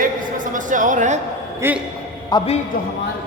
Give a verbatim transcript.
एक इसमें समस्या और है कि अभी जो हमारे